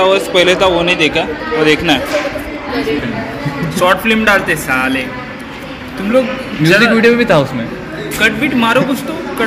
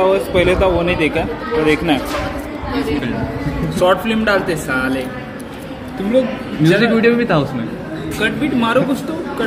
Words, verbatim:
पहले था वो नहीं देखा, वो देखना है। शॉर्ट फिल्म डालते साले तुम लोग। म्यूजिक वीडियो भी था उसमें, कट बीट मारो कुछ तो।